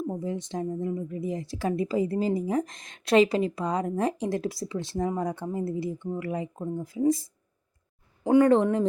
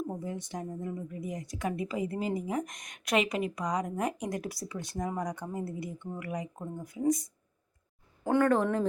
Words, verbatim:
Mobile stand வந்து நம்மளுக்கு ready ஆகிடுச்சு. கண்டிப்பாக இதுவுமே நீங்கள் ட்ரை பண்ணி பாருங்கள். இந்த டிப்ஸ் பிடிச்சிருந்தாலும் மறக்காமல் இந்த வீடியோக்கு ஒரு லைக் கொடுங்க ஃப்ரெண்ட்ஸ். ஒன்றோட ஒன்று